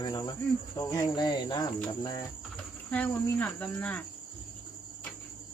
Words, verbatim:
ไม่น้องนะต้องแห้งได้น้ำดำนาแห้งมันมีน้ำดำนา